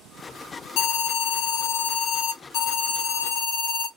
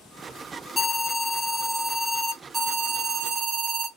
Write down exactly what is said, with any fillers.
(no speech)